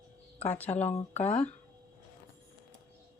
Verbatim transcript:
কাঁচা লঙ্কা,